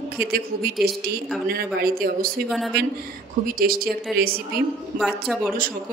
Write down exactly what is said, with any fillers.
খেতে খুবই টেস্টি, আপনারা বাড়িতে অবশ্যই বানাবেন। খুবই টেস্টি একটা রেসিপি, বাচ্চা বড় সকল